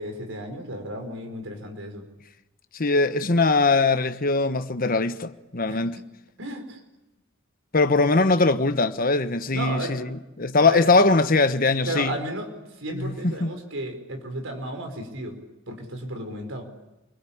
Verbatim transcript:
de siete años, la verdad, muy, muy interesante eso. Sí, eh, es una religión bastante realista, realmente. Pero por lo menos no te lo ocultan, ¿sabes? Dicen, sí, No, sí, ¿eh? sí. Estaba, estaba con una chica de siete años, Pero al sí. menos cien por ciento sabemos que el profeta Mahoma ha existido, porque está súper documentado.